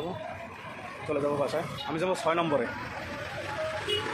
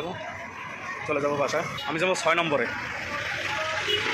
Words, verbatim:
চলে যাবো বাসায়। আমি যাবো ছয় নম্বরে।